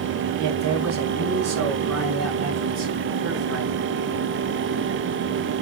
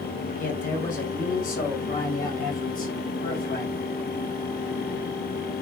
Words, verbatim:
Yet there was a human soul crying out efforts, birthright.